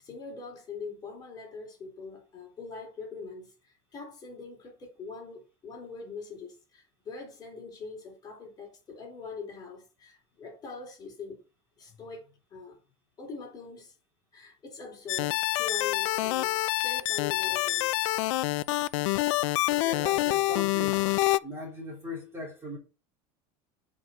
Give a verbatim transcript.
Senior dogs sending formal letters with pol- uh, polite reprimands, cats sending cryptic one one word messages, birds sending chains of copied text to everyone in the house, reptiles using stoic uh, ultimatums. It's absurd, hilarious, and terrifying all at once. Yeah, that's comedy. Imagine the first text from